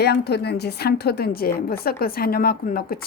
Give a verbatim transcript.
양토든지 상토든지 뭐 섞어서 한 요만큼 넣고